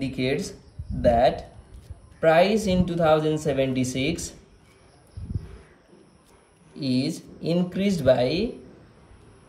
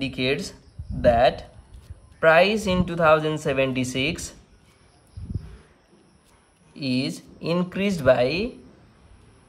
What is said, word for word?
indicates that price in two thousand seventy-six is increased by